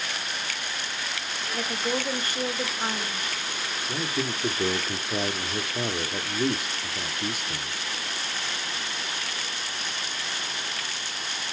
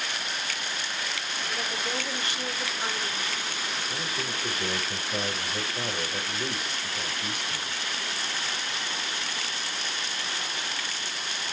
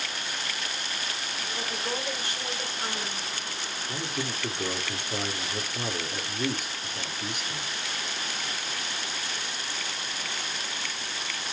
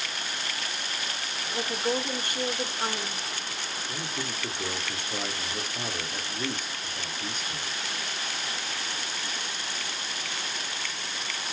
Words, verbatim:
With a golden shield of armor. Why didn't the girl confide in her father at Ruth about these things?